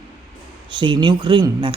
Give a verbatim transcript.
สี่นิ้วครึ่งนะ